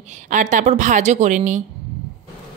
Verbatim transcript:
আর তারপর ভাজও করে নিই।